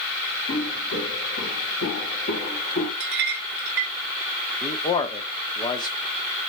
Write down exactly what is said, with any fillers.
The orbit was